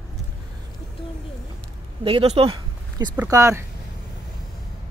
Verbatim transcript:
देखिए दोस्तों किस प्रकार